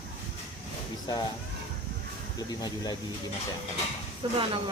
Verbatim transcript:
bisa lebih maju lagi di masa yang akan datang. Subhanallah.